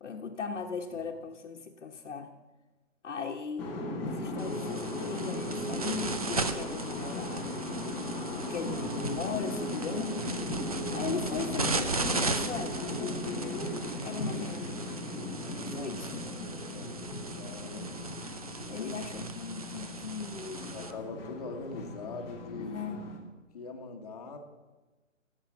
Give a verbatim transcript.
Vou encurtar mais a história para você não se cansar. Aí, essa história que a gente mora, entendeu? Aí ele foi, foi, foi isso. Ele achou que estava tudo organizado, que, que ia mandar